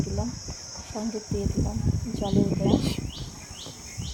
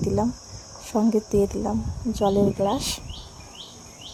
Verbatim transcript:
দিলাম, সঙ্গে দিয়ে দিলাম জলের গ্লাস।